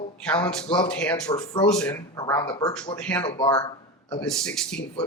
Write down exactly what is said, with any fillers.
Callan's gloved hands were frozen around the birchwood handlebar of his sixteen foot